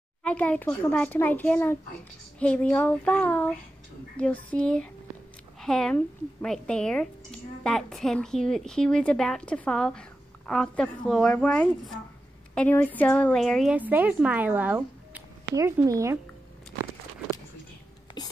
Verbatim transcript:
Hi guys, welcome back to my channel, Paleo Val. You'll see him right there. That's him. He, he was about to fall off the floor once, and it was so hilarious. There's Milo. Here's me.